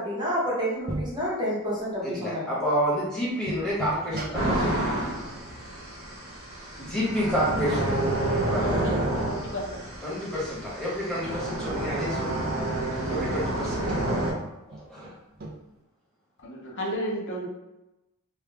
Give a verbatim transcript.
அப்படினா அப்ப ten rupeesனா ten percent அப்படி சொல்றாங்க. அப்ப வந்து ஜிபி னுடைய கால்குலேஷன் தான். ஜிபி கால்குலேஷன் twenty percent தான். எப்படி twenty percent சொல்றீங்க? அதே சொல்லுங்க. எப்படி twenty percent? one hundred twenty